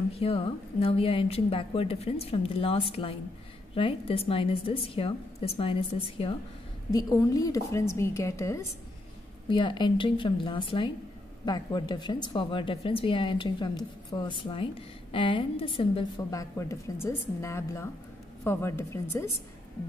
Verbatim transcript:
Here now we are entering backward difference from the last line, right? This minus this here, this minus this here. The only difference we get is we are entering from last line, backward difference, forward difference we are entering from the first line, and the symbol for backward difference is nabla, forward difference is